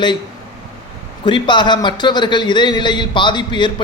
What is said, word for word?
குறிப்பாக மற்றவர்கள் இதே நிலையில் பாதிப்பு ஏற்பட்டு